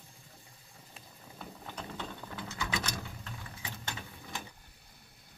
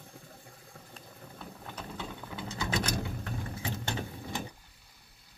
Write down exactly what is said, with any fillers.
(no speech)